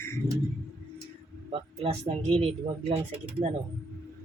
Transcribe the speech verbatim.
Baklas ng gilid, wag lang sa gitna, no.